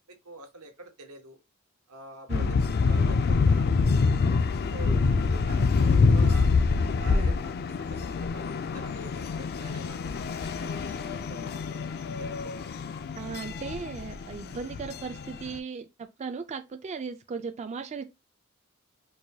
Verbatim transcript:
మీకు అసలు ఎక్కడ తెలియదు. ఆహ్, హ్మ్. ప్రతి సందర్భంలో చెప్తూ సో అంటే ఎలాంటి సమస్యలున్నా ఇద్దరికి చర్చించుకొని పరిష్కరించుకోవడం ఎలా ఉంటుంది? ఆ! అంటే ఇబ్బందికర పరిస్థితి చెప్తాను. కాకపోతే అది స్ కొంచెం తమాషాగా